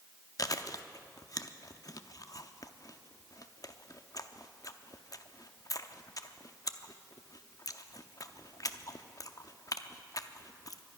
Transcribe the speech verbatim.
(no speech)